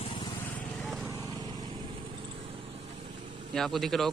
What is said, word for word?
ये आपको दिख रहा हो